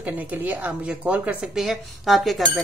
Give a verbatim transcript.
करने के लिए आप मुझे कॉल कर सकते हैं। आपके घर